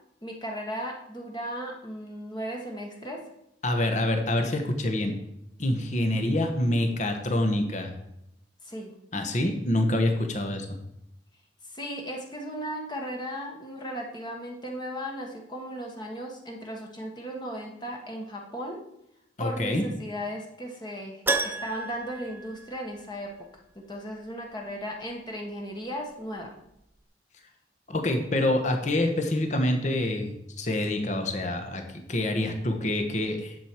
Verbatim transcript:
Mi carrera dura mm, nueve semestres. A ver, a ver, a ver si escuché bien. Ingeniería mecatrónica. Sí. ¿Así? Nunca había escuchado eso. Sí, es que es una carrera mm, relativamente nueva, nació como en los años entre los ochenta y los noventa en Japón Ok. por necesidades que se estaban dando en la industria en esa época. Entonces es una carrera entre ingenierías nueva. Ok, pero ¿a qué específicamente se dedica? O sea, ¿a qué, qué harías tú? ¿Qué, qué?